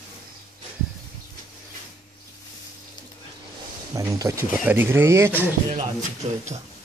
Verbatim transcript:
Megmutatjuk a pedigrejét.